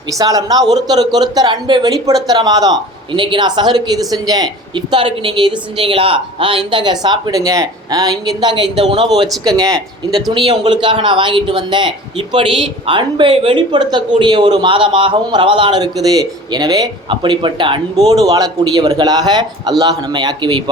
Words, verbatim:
விசாலம்னா ஒருத்தருக்கு ஒருத்தர் அன்பை வெளிப்படுத்துகிற மாதம். இன்றைக்கி நான் சஹருக்கு இது செஞ்சேன், இஃப்தாருக்கு நீங்கள் இது செஞ்சீங்களா, ஆ இந்தாங்க சாப்பிடுங்க, இங்கே இந்தாங்க இந்த உணவு வச்சுக்கோங்க, இந்த துணியை உங்களுக்காக நான் வாங்கிட்டு வந்தேன். இப்படி அன்பை வெளிப்படுத்தக்கூடிய ஒரு மாதமாகவும் ரமலான் இருக்குது. எனவே அப்படிப்பட்ட அன்போடு வாழக்கூடியவர்களாக அல்லாஹ் நம்மை ஆக்கி வைப்பார்.